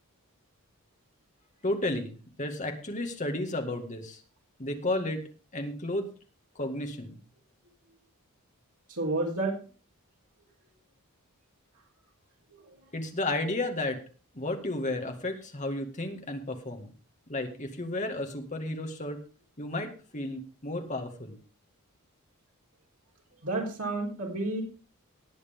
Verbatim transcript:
Totally. There's actually studies about this. They call it enclosed cognition. So what's that? It's the idea that what you wear affects how you think and perform. Like if you wear a superhero shirt, you might feel more powerful. That sound a bit